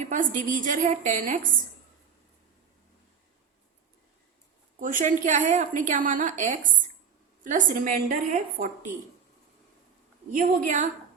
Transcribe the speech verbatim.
मेरे पास डिवीजर है ten x, quotient क्या है, आपने क्या माना x प्लस रिमाइंडर है फोर्टी। ये हो गया